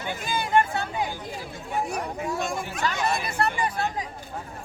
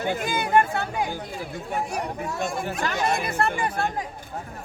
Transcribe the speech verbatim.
सामने सामने